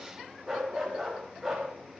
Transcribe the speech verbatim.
(no speech)